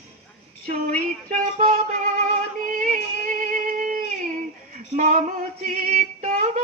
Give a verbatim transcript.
চৈত্র পবনে মম চিত্ত